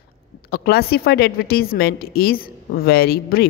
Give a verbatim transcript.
A classified advertisement is very brief.